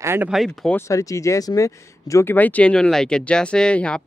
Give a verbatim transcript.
And भाई बहुत सारी चीज़ें हैं इसमें जो कि भाई चेंज होने लायक है। जैसे यहाँ